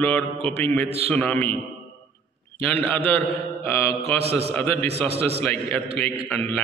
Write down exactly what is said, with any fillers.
or coping with tsunami and other uh, causes, other disasters like earthquake and land.